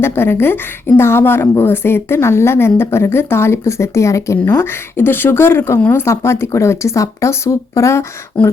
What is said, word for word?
வெந்த பிறகு இந்த ஆவாரம்பூவை சேர்த்து நல்லா வெந்த பிறகு தாளிப்பு சேர்த்து இறக்கிடணும். இது சுகர் இருக்கவங்களும் சப்பாத்தி கூட வச்சு சாப்பிட்டா சூப்பராக உங்களுக்கு